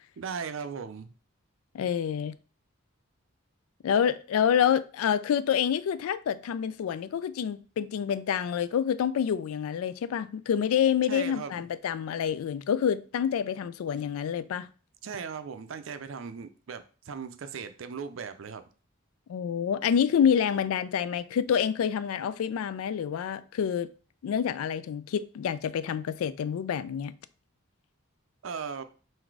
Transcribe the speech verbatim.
ได้ครับผมเออแล้วแล้วแล้วเออคือตัวเองนี่คือถ้าเกิดทำเป็นสวนนี่ก็คือจริงเป็นจริงเป็นจังเลยก็คือต้องไปอยู่อย่างนั้นเลยใช่ป่ะคือไม่ได้ไม่ใช่ได้ครับทำงานประจำอะไรอื่นก็คือตั้งใจไปทำสวนอย่างนั้นเลยป่ะใช่ครับผมตั้งใจไปทำแบบทำเกษตรเต็มรูปแบบเลยครับโอ้อันนี้คือมีแรงบันดาลใจไหมคือตัวเองเคยทำงานออฟฟิศมาไหมหรือว่าคือเนื่องจากอะไรถึงคิดอยากจะไปทำเกษตรเต็มรูปแบบอย่างเงี้ย เอ่อ